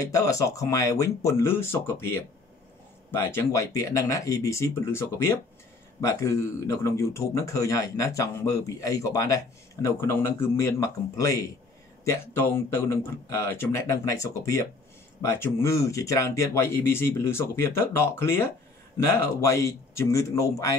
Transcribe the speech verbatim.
เตอร์สอกขมายวิ่งปนลื้อสกปรกบ่จังไหวเปียนั่งนะ เอ บี ซี ปนลื้อสกปรกบ่คือในขนม YouTube นั่นเคยใหญ่นะจังเบอร์ปีไอของบ้านได้ในขนมนั่นคือเมียนมักกัมเพลย์เตะตรงตัวหนึ่งจำแนกดังในสกปรกบ่จุ่มงือจะจางเตียนไว เอ บี ซี ปนลื้อสกปรกเติร์ดดอกเคลียนะไวจุ่มงือตึกโนมไอ